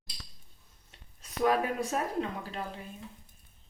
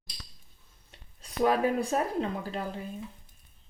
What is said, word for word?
स्वाद अनुसार नमक डाल रही हूँ।